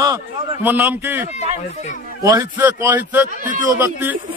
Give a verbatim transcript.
তোমার নাম কি? ওয়াহিদ শেখ। ওয়াহিদ শেখ তৃতীয় ব্যক্তি।